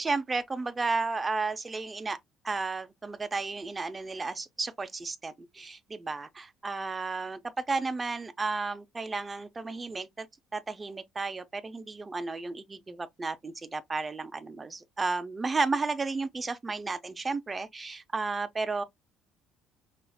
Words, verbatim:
Siyempre kumbaga, ah, sila yung ina ah, kumbaga tayo yung inaano nila as support system, 'di ba? Ah, kapagka naman, um, kailangang tumahimik, tat tatahimik tayo pero hindi yung ano, yung igi-give up natin sila para lang ano mas um, maha mahalaga din yung peace of mind natin siyempre, ah, pero